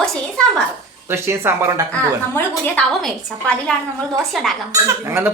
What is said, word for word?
ദോശയും സാമ്പാറും ദോശയും സാമ്പാറും ഉണ്ടാക്കാൻ പോവാണ്. നമ്മൾ പുതിയ തവ മേടിച്ചു, അപ്പൊ അതിലാണ് നമ്മൾ ദോശ ഉണ്ടാക്കാൻ പോകുന്നത്.